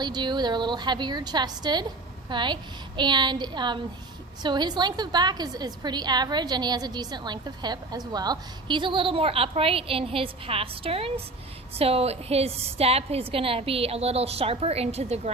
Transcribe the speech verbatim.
do. They're a little heavier chested, okay? And um, so his length of back is, is pretty average, and he has a decent length of hip as well. He's a little more upright in his pasterns, so his step is gonna be a little sharper into the ground.